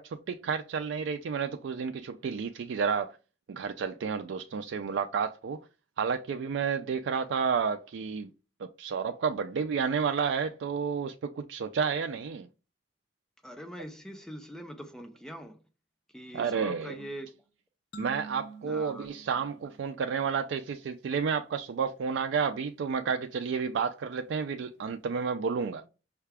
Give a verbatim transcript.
छुट्टी खैर चल नहीं रही थी। मैंने तो कुछ दिन की छुट्टी ली थी कि जरा घर चलते हैं और दोस्तों से मुलाकात हो। हालांकि अभी मैं देख रहा था कि अब सौरभ का बर्थडे भी आने वाला है, तो उस पर कुछ सोचा है या नहीं? अरे मैं इसी सिलसिले में तो फोन किया हूँ कि अरे, सौरभ का ये मैं आपको अभी आ, शाम को फोन करने वाला था इसी सिलसिले में, आपका सुबह फोन आ गया। अभी तो मैं कहा कि चलिए अभी बात कर लेते हैं, फिर अंत में मैं बोलूंगा।